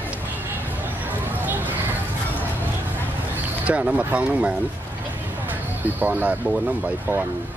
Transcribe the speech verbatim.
cha nó mà thong nó mạn thì còn lại bốn nó bảy còn